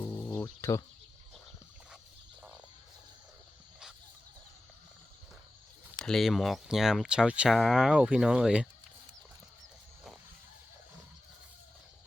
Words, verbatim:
โอ้โถทะเลหมอกยามเช้าเช้าพี่น้องเอ๋ย